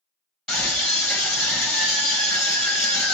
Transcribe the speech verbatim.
(no speech)